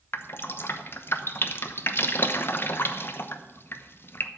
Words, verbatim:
(no speech)